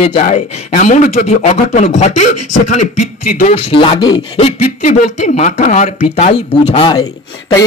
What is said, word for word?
যায় এমন যদি অঘটন ঘটে সেখানে পিতৃদোষ লাগে। এই পিতৃ বলতে মাতা আর পিতাই বোঝায়। তাই